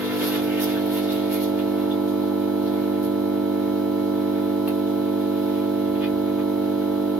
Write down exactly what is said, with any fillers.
(no speech)